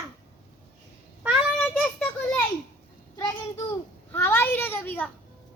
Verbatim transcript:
পালানোর চেষ্টা করলেই তোরা কিন্তু হাওয়ায় উড়ে যাবি গা।